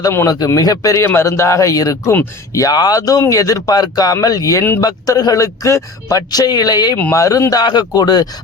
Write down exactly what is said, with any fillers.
உனக்கு மிகப்பெரிய மருந்தாக இருக்கும். யாதும் எதிர்பார்க்காமல் என் பக்தர்களுக்கு பச்சை இலையை மருந்தாக கொடு.